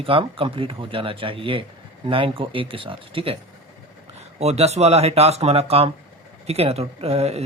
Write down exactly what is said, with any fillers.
काम कंप्लीट हो जाना चाहिए नाइन को एक के साथ, ठीक है। और दस वाला है टास्क माना काम, ठीक है ना। तो